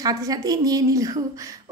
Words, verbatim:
সাথে সাথেই নিয়ে নিল।